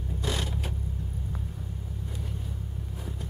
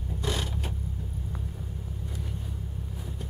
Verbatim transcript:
(no speech)